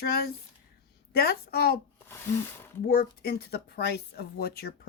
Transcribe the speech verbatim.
extras. That's all worked into the price of what you're